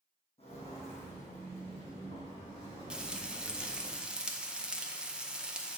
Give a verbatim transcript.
(no speech)